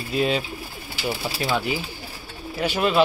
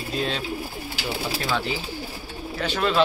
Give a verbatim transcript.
দিয়ে তো পাখি মাদি। এরা সবাই